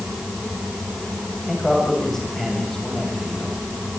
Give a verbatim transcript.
Take off with its appendix, whatever, you know.